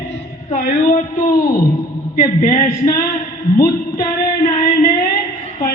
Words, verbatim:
કહ્યું હતું કે ભેંસના મૂત્રે નાઈને